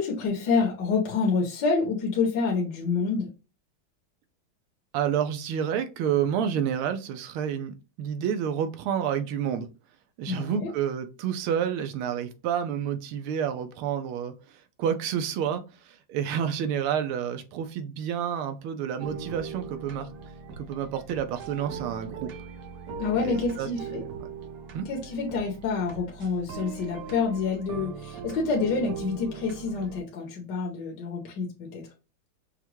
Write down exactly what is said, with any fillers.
Tu préfères reprendre seul ou plutôt le faire avec du monde? Alors, je dirais que moi, en général, ce serait une l'idée de reprendre avec du monde. J'avoue Ouais. que tout seul, je n'arrive pas à me motiver à reprendre, heu, quoi que ce soit et en général, heu, je profite bien un peu de la motivation que peut mar que peut m'apporter l'appartenance à un groupe Ah ouais, mais et qu'est-ce ça, qui c'est fait ouais. Mmh? qu'est-ce qui fait que tu arrives pas à reprendre seul? C'est la peur d'y aller de est-ce que tu as déjà une activité précise en tête quand tu parles de de reprise peut-être?